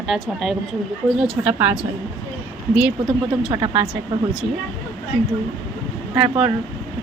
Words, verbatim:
ছটা ছটা এরকম সব করেছিল, ছটা পাঁচ হয়নি। বিয়ের প্রথম প্রথম ছটা পাঁচ একবার হয়েছিল, কিন্তু তারপর